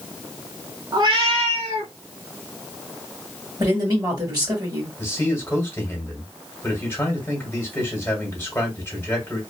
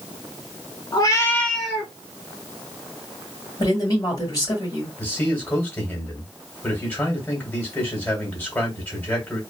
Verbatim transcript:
But in the meanwhile, they'll discover you. The sea is close to Hindon, but if you try to think of these fish as having described a trajectory...